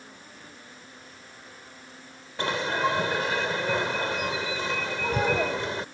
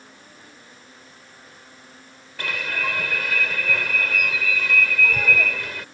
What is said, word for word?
(no speech)